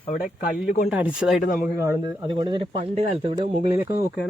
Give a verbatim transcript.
അവിടെ കല്ല് കൊണ്ട് അടിച്ചതായിട്ട് നമുക്ക് കാണുന്നത്. അതുകൊണ്ട് തന്നെ പണ്ട് കാലത്ത് ഇവിടെ മുകളിലൊക്കെ നോക്കുകയാണെങ്കിൽ